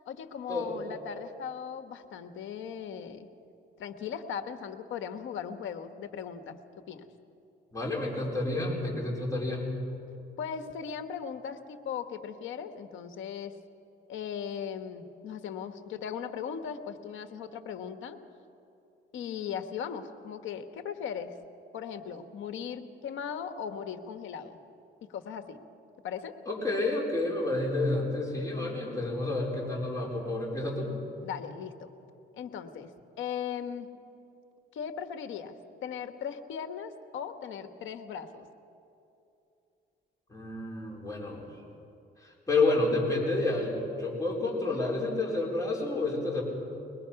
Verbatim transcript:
Oye, como la tarde ha estado bastante tranquila, estaba pensando que podríamos jugar un juego de preguntas. ¿Qué opinas? Vale, me encantaría. ¿De qué se trataría? Pues serían preguntas tipo ¿qué prefieres? Entonces, em, nos hacemos, yo te hago una pregunta, después tú me haces otra pregunta y así vamos. Como que, ¿qué prefieres? Por ejemplo, morir quemado o morir congelado y cosas así. ¿Te parece? Ok, ok, me parece interesante. Sí, vale, empecemos a ver qué tal nos va. Por favor, empieza tú. Dale, listo. Entonces, em, ¿qué preferirías? ¿Tener tres piernas o tener tres brazos? Mm, bueno, pero bueno, depende de algo. ¿Yo puedo controlar ese tercer brazo o ese tercer